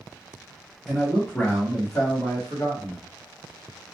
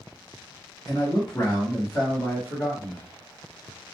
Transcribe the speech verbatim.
And I looked round and found I had forgotten that.